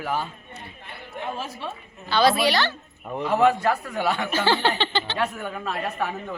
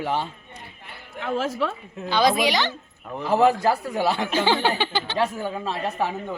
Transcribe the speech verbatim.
आवाज बघ आवाज गेला आवाज जास्त झाला जास्त झाला कारण जास्त आनंद